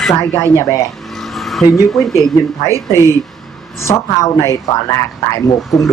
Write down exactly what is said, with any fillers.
Trai gai Nhà Bè. Thì như quý anh chị nhìn thấy thì shop house này tọa lạc tại một cung đường